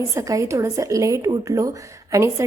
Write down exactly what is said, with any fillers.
सकाळी थोडंसं लेट उठलो आणि